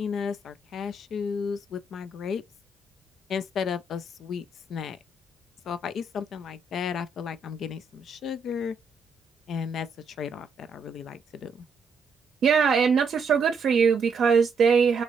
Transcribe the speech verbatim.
peanuts or cashews with my grapes instead of a sweet snack. So if I eat something like that, I feel like I'm getting some sugar, and that's a trade-off that I really like to do. Yeah, and nuts are so good for you because they